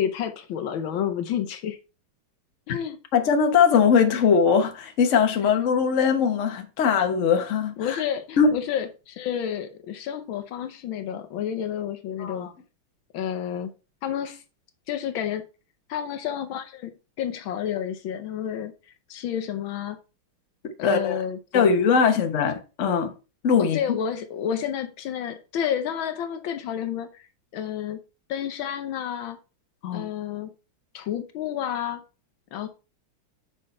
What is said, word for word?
也太土了，融入不进去。啊，加拿大怎么会土？你想什么 Lululemon 啊，大鹅啊？不是不是是生活方式那种，我就觉得我属于那种，呃，他们就是感觉他们的生活方式更潮流一些，他们会去什么，呃，钓鱼啊，现在，嗯，露营。对，我我现在现在对他们他们更潮流什么，嗯、呃，登山呐、啊，嗯、哦呃，徒步啊。然后